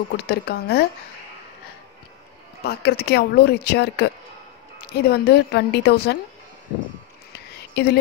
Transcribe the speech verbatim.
கொடுத்துருக்காங்க. பார்க்குறதுக்கே அவ்வளோ ரிச்சாக இருக்குது. இது வந்து டுவெண்ட்டி தௌசண்ட். இதில்